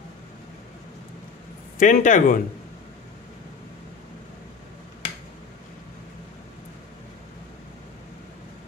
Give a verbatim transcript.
Pentagon,